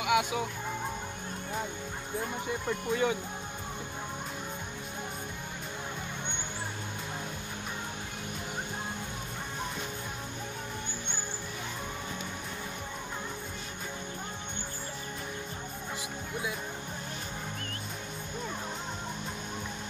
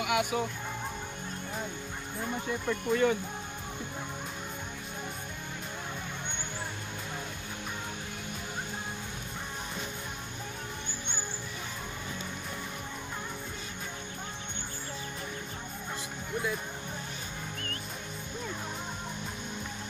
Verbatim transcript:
aso. Yan. German Shepherd po yun. Ulit.